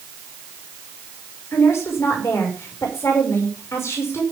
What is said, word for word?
Her nurse was not there, but suddenly, as she stood